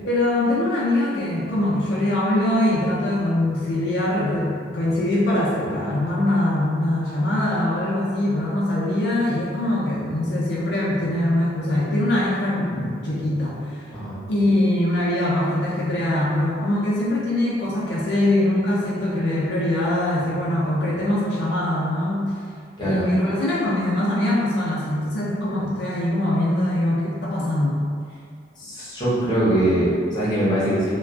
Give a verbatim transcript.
Pero tengo una amiga que como que yo le hablo y trato de conciliar, de coincidir para hacer- armar una, una llamada o algo así, ponernos al día, y es como que, no sé, siempre tiene una excusa. Tiene una hija chiquita y una vida bastante ajetreada, pero como que siempre tiene cosas que hacer y nunca siento que le dé prioridad a decir, bueno, concretemos el llamado, ¿no? Y Claro. mis relaciones con mis demás amigas no son así, entonces como que estoy ahí como viendo, digo, ¿qué está pasando? Yo creo que, ¿sabes qué me parece que sí?